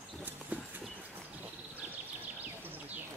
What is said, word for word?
(no speech)